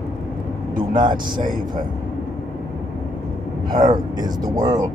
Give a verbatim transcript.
Do not save her. Her is the world.